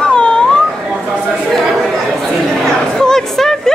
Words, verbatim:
Aww. Looks so good.